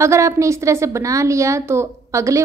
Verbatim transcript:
अगर आपने इस तरह से बना लिया तो अगले